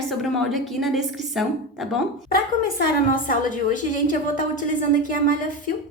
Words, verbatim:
sobre o molde aqui na descrição, tá bom? Para começar a nossa aula de hoje, gente, eu vou estar utilizando aqui a malha fio